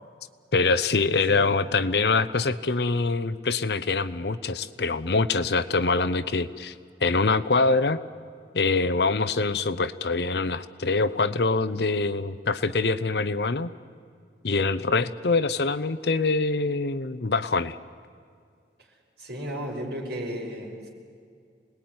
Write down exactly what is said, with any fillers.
Pero sí, era como también una de las cosas que me impresionó, que eran muchas, pero muchas. O sea, estamos hablando de que en una cuadra, eh, vamos a hacer un supuesto, habían unas tres o cuatro de cafeterías de marihuana y el resto era solamente de bajones. Sí, no, yo creo que